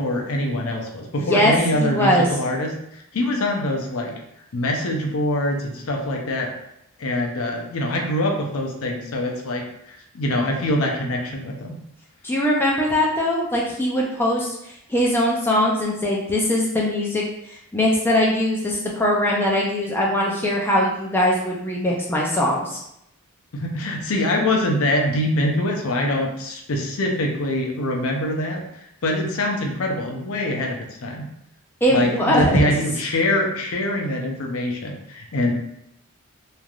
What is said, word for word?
Or anyone else was. Before yes, any other musical artist. He was on those like message boards and stuff like that. And uh, you know, I grew up with those things, so it's like, you know, I feel that connection with them. Do you remember that though? Like he would post his own songs and say, this is the music mix that I use, this is the program that I use. I want to hear how you guys would remix my songs. See, I wasn't that deep into it, so I don't specifically remember that. But it sounds incredible and way ahead of its time. It like, was. The, the idea of share, sharing that information and